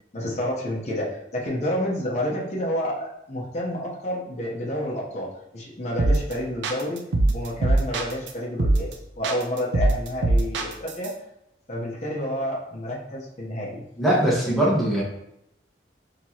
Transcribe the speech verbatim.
ما تستغربش من كده، لكن بيراميدز غالبا كده هو مهتم اكتر ب- بدوري الابطال، مش ما بقاش فريق للدوري، وكمان ما بقاش فريق للكاس، واول مره تاهل نهائي افريقيا، فبالتالي هو مركز في النهائي. لا بس برضه يعني